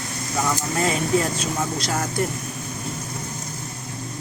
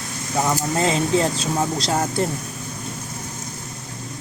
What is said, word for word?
Baka mamaya hindi at sumabog sa atin.